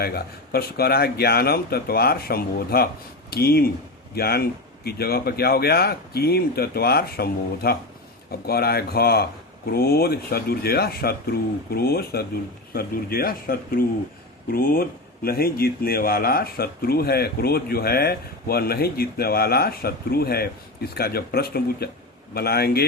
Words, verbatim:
आएगा। प्रश्न कह रहा है ज्ञानम तत्वार संबोध, किम ज्ञान की जगह पर क्या हो गया, किम तत्वार संबोध। अब कह रहा है घ क्रोध सदुर्जय शत्रु, क्रोध सदुर्जय शत्रु, क्रोध नहीं जीतने वाला शत्रु है, क्रोध जो है वह नहीं जीतने वाला शत्रु है। इसका जब प्रश्न बनाएंगे